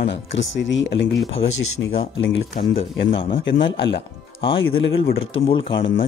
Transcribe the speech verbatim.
ആണ് ക്രിസിരി അല്ലെങ്കിൽ ഭഗശിഷ്ണിക അല്ലെങ്കിൽ കന്ത് എന്നാണ്. എന്നാൽ അല്ല, ആ ഇതളുകൾ വിടർത്തുമ്പോൾ കാണുന്ന